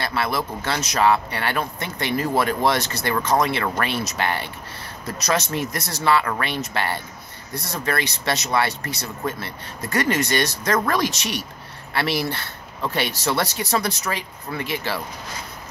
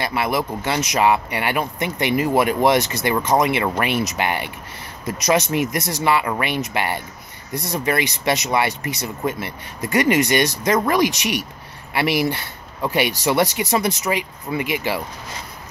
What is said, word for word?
at my local gun shop, and I don't think they knew what it was because they were calling it a range bag. But trust me, this is not a range bag. This is a very specialized piece of equipment. The good news is they're really cheap. I mean, okay, so let's get something straight from the get-go.